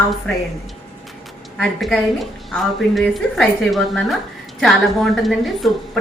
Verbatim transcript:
ఆవు ఫ్రై అండి. అరటికాయని ఆవు పిండి వేసి ఫ్రై చేయబోతున్నాను. చాలా బాగుంటుందండి, సూపర్.